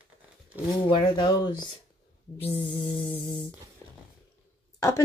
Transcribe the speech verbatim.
Ooh, what are those? Bzzz. Up